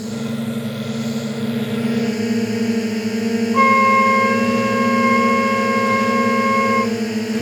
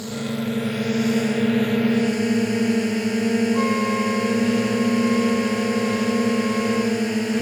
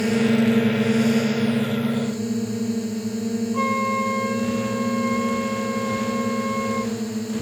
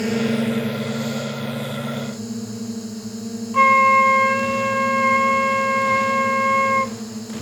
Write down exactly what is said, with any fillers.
(no speech)